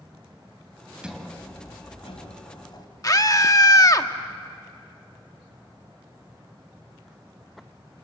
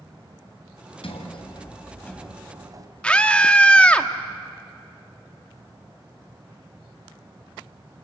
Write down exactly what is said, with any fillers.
(no speech)